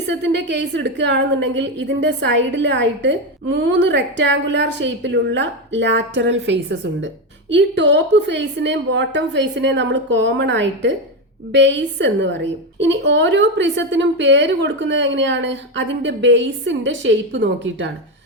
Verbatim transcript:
പ്രിസത്തിന്റെ case എടുക്കുകയാണെന്നുണ്ടെങ്കിൽ ഇതിന്റെ സൈഡിലായിട്ട് മൂന്ന് റെക്ടാങ്കുലർ ഷേപ്പിലുള്ള ലാറ്ററൽ ഫേസസ് ഉണ്ട്. ഈ ടോപ്പ് ഫേസിനെയും ബോട്ടം ഫേസിനെയും നമ്മൾ കോമൺ ആയിട്ട് ബേസ് എന്ന് പറയും. ഇനി ഓരോ പ്രിസത്തിനും പേര് കൊടുക്കുന്നത് എങ്ങനെയാണ്? അതിന്റെ ബേസിന്റെ ഷേപ്പ് നോക്കിയിട്ടാണ്.